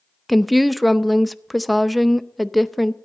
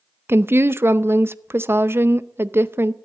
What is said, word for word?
Confused rumblings presaging a different